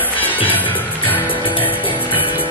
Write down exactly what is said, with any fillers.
(no speech)